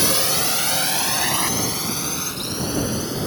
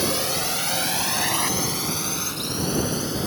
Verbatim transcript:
(no speech)